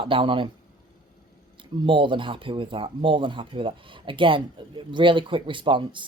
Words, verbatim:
down on him. More than happy with that. More than happy with that. Again, really quick response.